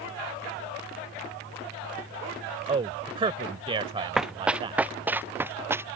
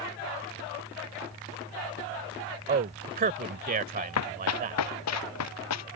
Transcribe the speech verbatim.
Oh, Kirk wouldn't dare try anything like that.